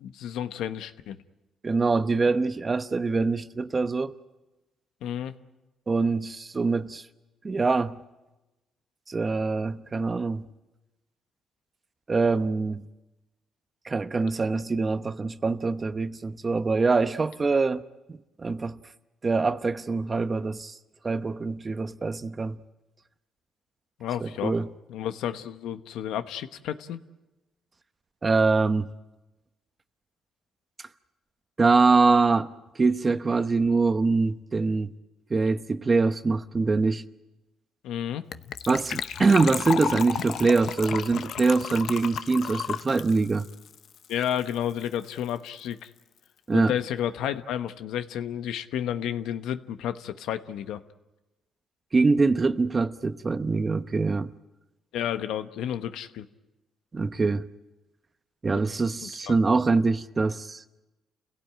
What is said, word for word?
Saison zu Ende spielen. Genau, die werden nicht Erster, die werden nicht Dritter so. Mhm. Und somit, ja, äh, keine Ahnung. Ähm, kann, kann es sein, dass die dann einfach entspannter unterwegs sind, so. Aber ja, ich hoffe einfach der Abwechslung halber, dass Freiburg irgendwie was reißen kann. Ja, Das hoffe wäre ich auch. cool. Und was sagst du so zu den Abstiegsplätzen? Ähm, Da geht es ja quasi nur um den, wer jetzt die Playoffs macht und wer nicht. Mhm. Was, was sind das eigentlich für Playoffs? Also sind die Playoffs dann gegen Teams aus der zweiten Liga? Ja, genau, Delegation, Abstieg. Und da Ja, ist ja gerade Heidenheim auf dem sechzehnten. Die spielen dann gegen den dritten Platz der zweiten Liga. gegen den dritten Platz der zweiten Liga, okay, ja. Ja, genau, Hin- und Rückspiel. Okay. Ja, das ist dann auch eigentlich das